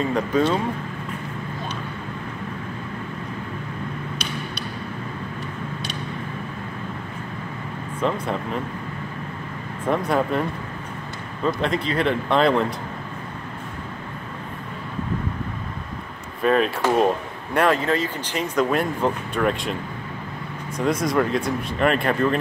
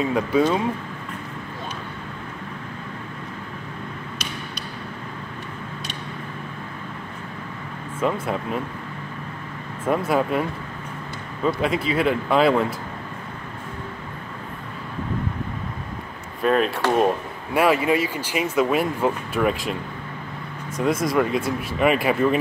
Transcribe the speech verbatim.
The boom. Something's happening. Something's happening. Whoop, I think you hit an island. Very cool. Now, you know, you can change the wind direction. So this is where it gets interesting. All right, Cappy, we're gonna